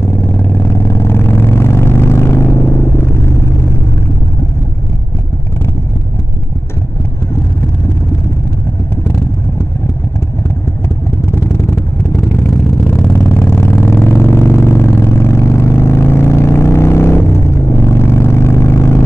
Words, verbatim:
(no speech)